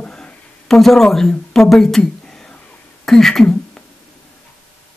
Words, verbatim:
по дорозі побиті, кишки